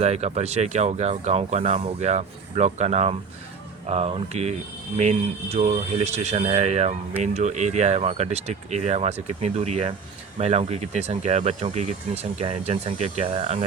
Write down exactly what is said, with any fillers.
समुदाय का परिचय क्या हो गया, गांव का नाम हो गया, ब्लॉक का नाम, आ, उनकी मेन जो हिल स्टेशन है या मेन जो एरिया है वहाँ का डिस्ट्रिक्ट एरिया है, वहाँ से कितनी दूरी है, महिलाओं की कितनी संख्या है, बच्चों की कितनी संख्या है, जनसंख्या क्या है,